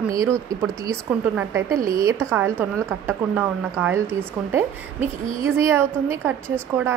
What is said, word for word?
మీరు ఇప్పుడు తీసుకుంటున్నట్టయితే లేత కాయలు తొనలు కట్టకుండా ఉన్న కాయలు తీసుకుంటే మీకు ఈజీ అవుతుంది కట్ చేసుకోవడానికి.